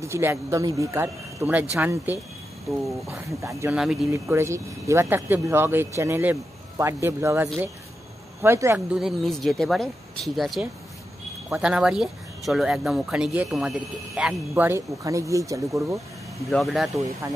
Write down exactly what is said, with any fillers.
ছিল একদমই বেকার, তোমরা জানতে, তো তার জন্য আমি ডিলিট করেছি। এবার থাকতে ব্লগ, এই চ্যানেলে পার ডে ব্লগ আসবে, হয়তো এক দুদিন মিস যেতে পারে, ঠিক আছে। কথা না বাড়িয়ে চলো একদম ওখানে গিয়ে তোমাদেরকে একবারে ওখানে গিয়েই চালু করব ব্লগটা। তো এখানে